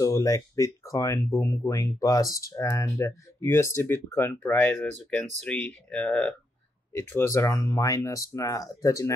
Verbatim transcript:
So like Bitcoin boom going bust, and U S D Bitcoin price, as you can see, uh, it was around minus thirty-nine